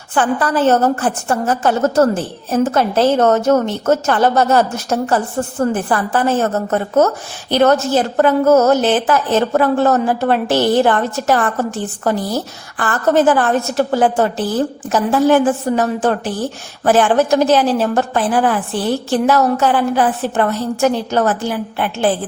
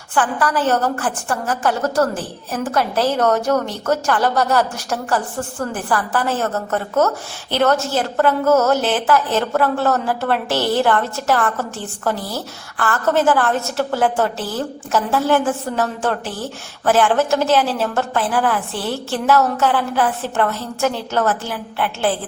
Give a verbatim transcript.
సంతాన యోగం ఖచ్చితంగా కలుగుతుంది. ఎందుకంటే ఈరోజు మీకు చాలా బాగా అదృష్టం కలిసి వస్తుంది. సంతాన యోగం కొరకు ఈరోజు ఎరుపు రంగు లేత ఎరుపు రంగులో ఉన్నటువంటి రావి చెట్టు ఆకును తీసుకొని ఆకు మీద రావి చెట్టు పుల్లతోటి గంధం లేదా సున్నంతో మరి అరవై తొమ్మిది అనే నెంబర్ పైన రాసి కింద ఓంకారాన్ని రాసి ప్రవహించే నీటిలో వదిలినట్లయితే